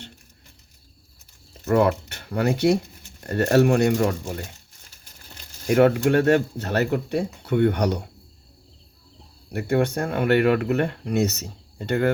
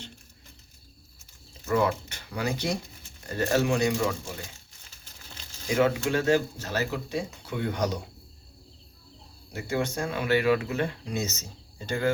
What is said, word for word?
Rod মানে কি aluminium rod বলে। এই রডগুলো দিয়ে ঝালাই করতে খুবই ভালো। দেখতে পাচ্ছেন আমরা এই রডগুলো নিয়েছি, এটাকে